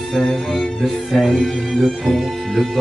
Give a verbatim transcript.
Faire, le sel, le compte, le